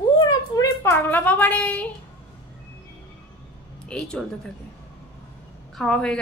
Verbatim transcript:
পুরোপুরি পাগলা বাবা রে। এই চলতে থাকে। খাওয়া হয়ে গেছে।